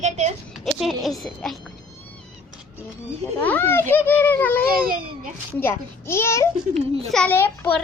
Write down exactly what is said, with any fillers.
Ese, ese, ay, ay, ¿qué quieres, Ale? Ya. Y él sale por